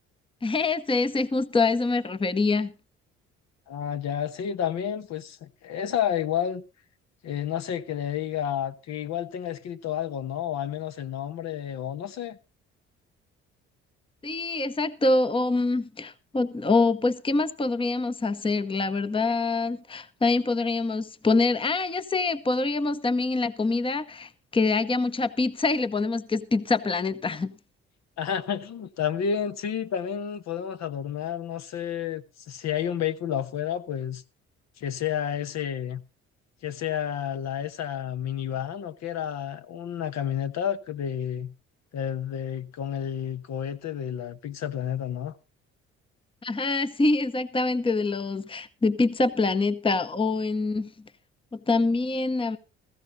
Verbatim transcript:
Ese, ese, justo a eso me refería. Ah, ya, sí, también, pues esa igual, eh, no sé, que le diga, que igual tenga escrito algo, ¿no? O al menos el nombre, o no sé. Sí, exacto. O, mm, o, o, pues, ¿qué más podríamos hacer? La verdad, también podríamos poner, ah, ya sé, podríamos también en la comida que haya mucha pizza y le ponemos que es Pizza Planeta. También, sí, también podemos adornar, no sé, si hay un vehículo afuera, pues que sea ese, que sea la esa minivan o que era una camioneta de, de, de- con el cohete de la Pizza Planeta, ¿no? Ajá, sí, exactamente, de los de Pizza Planeta. O en, o también.